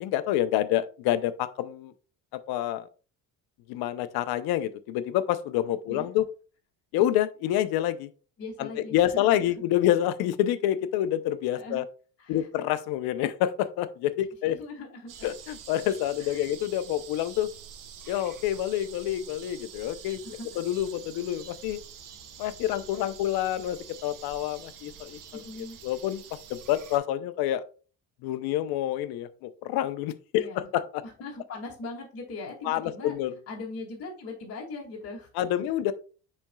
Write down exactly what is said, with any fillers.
Ya nggak tahu ya, nggak ada nggak ada pakem, apa, gimana caranya gitu, tiba-tiba pas udah mau pulang Iya. tuh, ya udah ini aja lagi, Biasa santai lagi. biasa lagi, udah biasa lagi. Jadi kayak kita udah terbiasa Heeh. hidup keras mungkin ya. Jadi kayak pada saat udah kayak gitu, udah mau pulang tuh, "Ya oke balik balik balik," gitu, "Oke foto dulu foto dulu." Masih masih rangkul-rangkulan, masih ketawa-tawa, masih iseng-iseng gitu. Mhm. Walaupun pas debat rasanya kayak dunia mau ini ya, mau perang dunia. Iya. Panas banget gitu ya, eh Panas tiba-tiba bener. ademnya juga tiba-tiba aja gitu. Ademnya udah